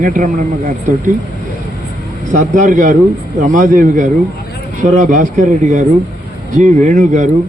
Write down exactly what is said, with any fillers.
వెంకటరమణమ్మ గారితో సర్దార్ గారు, రమాదేవి గారు, సొర భాస్కర్ రెడ్డి గారు, జి వేణు గారు,